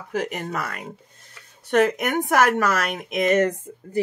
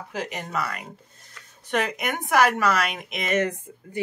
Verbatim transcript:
put in mine. So inside mine is the